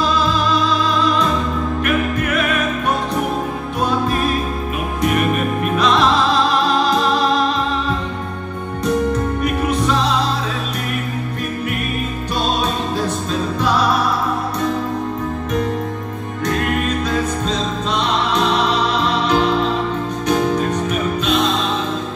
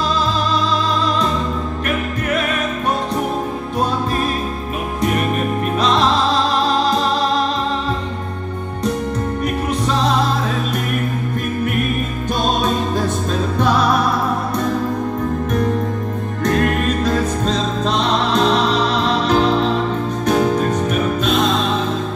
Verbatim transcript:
Que el tiempo junto a ti no tiene final, y cruzar el infinito y despertar, y despertar.